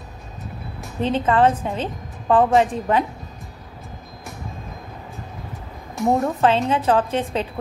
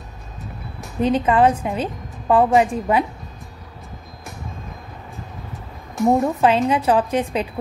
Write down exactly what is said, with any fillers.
దీనికి కావాల్సినవి పావ్ బాజీ బన్, మూడు ఫైన్గా చాప్ చేసి పెట్టుకు